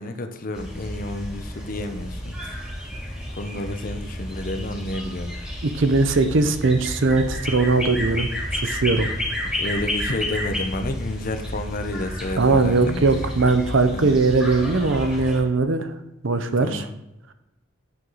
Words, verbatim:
Ne katılıyorum. En iyi oyuncusu diyemiyorsun. Bu konuda da senin düşüncelerini anlayabiliyorum. iki bin sekiz Manchester United Ronaldo diyorum. Susuyorum. Öyle bir şey demedim bana. Güncel formlarıyla söyledim Tamam zaten. yok yok. Ben farklı bir yere değindim. O anlayan anladı. Boş ver. Tamam.